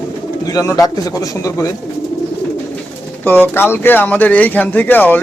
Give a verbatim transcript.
দুইটা নর ডাকতেছে কত সুন্দর করে। তো কালকে আমাদের এইখান থেকে